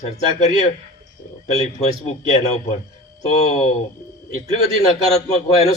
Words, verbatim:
ચર્ચા કરીએ પેલી ફેસબુક કે એના ઉપર તો એટલી બધી નકારાત્મક હોય, એનો